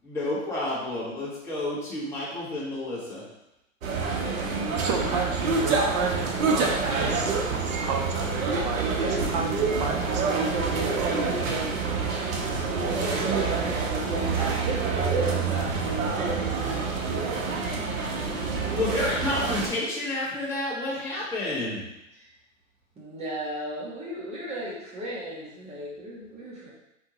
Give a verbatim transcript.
No problem. Let's go to Michael, then Melissa. Was there a confrontation after that? What happened? No, we, we were like friends. Like, we were, we were friends.